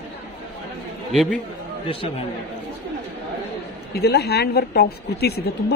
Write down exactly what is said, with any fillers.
ये भी ಇದೆಲ್ಲ ಹ್ಯಾಂಡ್ ವರ್ಕ್ ಟಾಪ್ಸ್ ಕುರ್ತೀಸ್ ಇದೆ ತುಂಬಾ